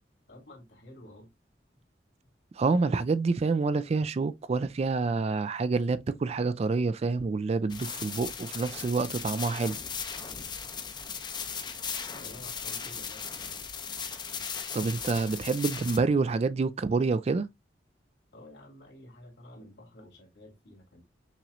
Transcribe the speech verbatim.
طب ما انت حلو اهو. اه، ما الحاجات دي فاهم، ولا فيها شوك ولا فيها حاجة، اللي هي بتاكل حاجة طرية فاهم، واللي هي بتدوب في البق وفي نفس الوقت طعمها حلو. اه الحوار كده فعلا. طب انت بتحب الجمبري والحاجات دي والكابوريا وكده؟ اه يا عم، اي حاجه طالعه من البحر انا شغال فيها كده.